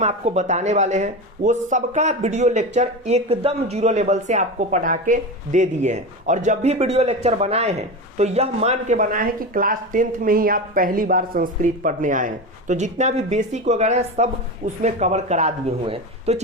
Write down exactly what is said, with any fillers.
आपको बताने वाले हैं वो सबका वीडियो लेक्चर एकदम जीरो लेवल से आपको पढ़ा के दे दिए हैं। और जब भी वीडियो लेक्चर बनाए हैं तो यह मान के बनाए हैं कि क्लास टेंथ में ही आप पहली बार संस्कृत पढ़ने आए हैं, तो जितना भी बेसिक वगैरह है सब उसमें कवर करा दिए हुए हैं। तो